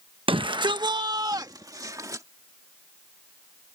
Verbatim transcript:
Come on!